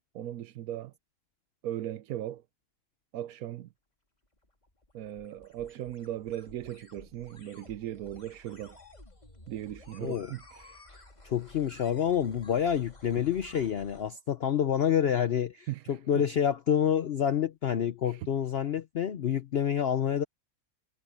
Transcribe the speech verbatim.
Onun dışında öğlen kebap, akşam e, akşam da biraz geç açıkırsın. Böyle geceye doğru da şırdan diye düşünüyorum. Oo, çok iyiymiş abi ama bu bayağı yüklemeli bir şey yani. Aslında tam da bana göre hani çok böyle şey yaptığımı zannetme, hani korktuğumu zannetme. Bu yüklemeyi almaya da